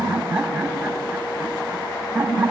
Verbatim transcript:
(no speech)